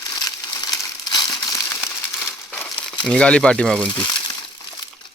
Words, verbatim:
निघाली पाठीमागून ती.